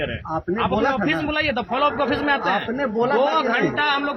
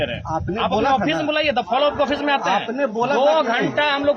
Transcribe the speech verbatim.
आपने आप बोला ऑफिस में बुलाइए तो फॉलो अप ऑफिस में आता है। आपने बोला दो घंटा हम लोग